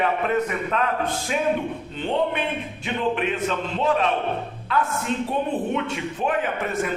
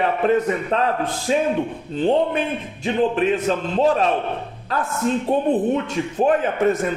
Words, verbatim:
apresentado sendo um homem de nobreza moral, assim como Ruth foi apresentada